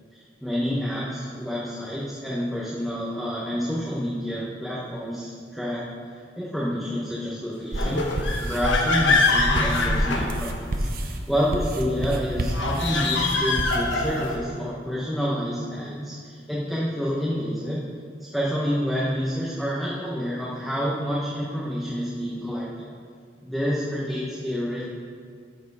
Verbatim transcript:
Many apps, websites, and personal uh, and social media platforms track information such as location, browsing history, and personal preference. While this data is often used to improve services or personalize ads, it can feel invasive, especially when users are unaware of how much information is being collected. This creates a risk